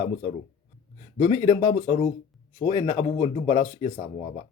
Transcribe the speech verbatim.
samu tsaro. Domin idan babu tsaro, so wayannan abubuwan duk ba za su iya samuwa ba.